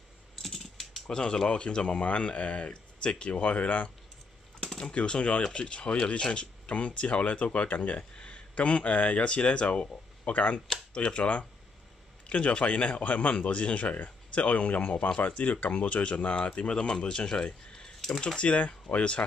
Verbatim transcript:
嗰陣我就攞個鉗就慢慢誒、呃，即係撬開佢啦。咁撬鬆咗入可以入啲槍，咁之後咧都覺得緊嘅。咁誒、呃、有一次咧就我揀都入咗啦，跟住我發現咧我係掹唔到支槍出嚟嘅，即係我用任何辦法，呢條撳到最盡啊，點樣都掹唔到支槍出嚟。咁足之咧我要拆